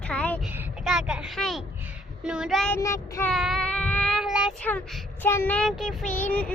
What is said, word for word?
ไครต์แล้วก็กดให้หนูด้วยนะคะและช่องชาแนลกิฟฟิน